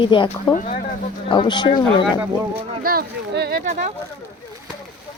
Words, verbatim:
দেখো, অবশ্যই ভালো লাগবে।